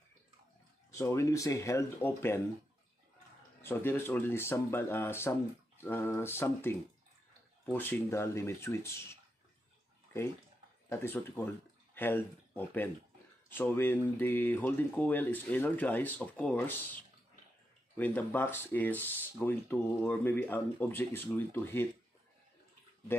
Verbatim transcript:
So when you say held open, so there is already somebody, uh, some uh, something pushing the limit switch. Okay, that is what we call held open. So when the holding coil is energized, of course, when the box is going to, or maybe an object is going to hit